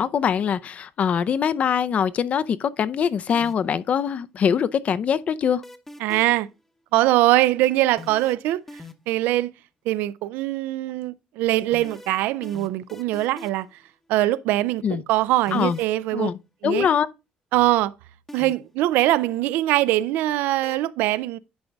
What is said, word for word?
Đó của bạn là, ờ, đi máy bay ngồi trên đó thì có cảm giác làm sao? Rồi bạn có hiểu được cái cảm giác đó chưa? À, có rồi, đương nhiên là có rồi chứ. Mình lên thì mình cũng lên lên một cái, mình ngồi mình cũng nhớ lại là, ờ, lúc bé mình cũng Ừm. có hỏi như Ờ, thế với bố ừm, mình đúng ấy. rồi. Ờ, hình lúc đấy là mình nghĩ ngay đến, ơ, lúc bé mình